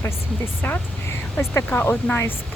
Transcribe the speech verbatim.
вісімдесят. Ось така одна із